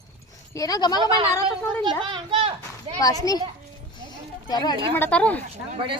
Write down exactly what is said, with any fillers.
ಏನೋ ಗಮ ಗಮ ನಾರಾಟ ನೋಡಿಲ್ಲ ವಾಸನಿ ಯಾರು ಅಡಿಗೆ ಮಾಡತಾರ